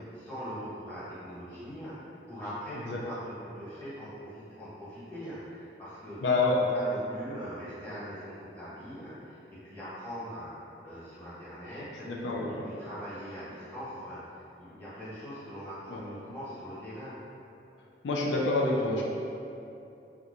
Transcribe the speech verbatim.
sans le recours à la technologie, pour après pouvoir Exactement. de de fait en profit en profiter, hein. Parce que Bah, faut pas non plus, heu, rester à la maison toute ta vie, hein, et puis apprendre, heu, sur internet je suis d'accord, oui. et puis travailler à distance. Enfin, il il y a plein de choses que l'on apprend Ouais. uniquement sur le terrain. Moi, je suis d'accord avec toi. Je